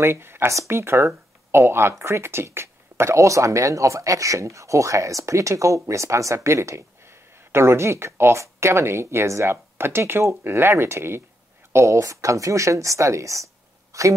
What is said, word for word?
a speaker or a critic, but also a man of action who has political responsibility. The logic of governing is a particularity of Confucian studies.